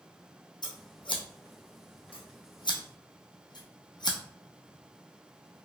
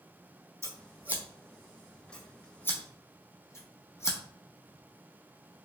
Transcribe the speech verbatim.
(no speech)